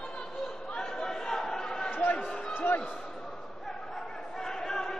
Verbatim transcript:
Choice, choice.